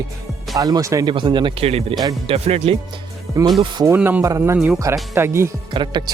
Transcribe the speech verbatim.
Almost ninety percent ಜನ ಕೇಳಿದ್ರಿ. Definitely ನಿಮ್ಮೊಂದು ಫೋನ್ ನಂಬರನ್ನು ನೀವು ಕರೆಕ್ಟಾಗಿ ಕರೆಕ್ಟಾಗಿ